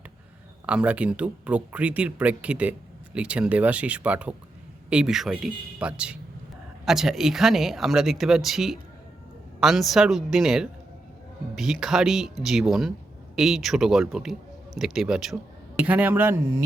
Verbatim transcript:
আমরা কিন্তু প্রকৃতির প্রেক্ষিতে, লিখছেন দেবাশিস পাঠক, এই বিষয়টি পাচ্ছি। আচ্ছা, এখানে আমরা দেখতে পাচ্ছি আনসার উদ্দিনের ভিখারি জীবন, এই ছোট গল্পটি দেখতেই পাচ্ছ। এখানে আমরা